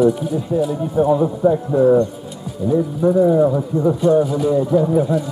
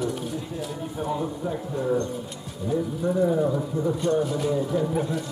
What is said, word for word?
Qui dessert les différents obstacles, les meneurs qui reçoivent les dernières indications.